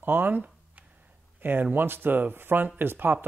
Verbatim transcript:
on, and once the front is popped